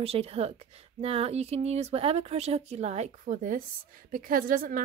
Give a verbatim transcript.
crocheted hook. Now you can use whatever crochet hook you like for this because it doesn't matter